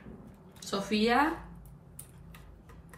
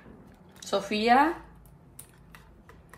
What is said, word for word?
Sofía.